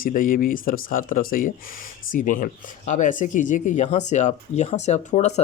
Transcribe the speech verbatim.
सीधा ये भी इस तरफ हर तरफ से ये सीधे हैं। अब ऐसे कीजिए कि यहाँ से आप यहाँ से आप थोड़ा सा